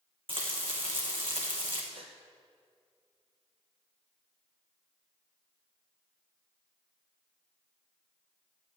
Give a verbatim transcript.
(no speech)